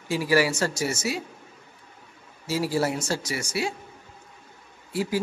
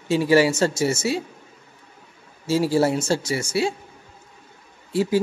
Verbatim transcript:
దీనికి ఇలా ఇన్సర్ట్ చేసి దీనికి ఇలా ఇన్సర్ట్ చేసి ఈ పిన్